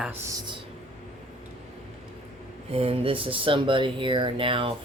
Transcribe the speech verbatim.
And this is somebody here now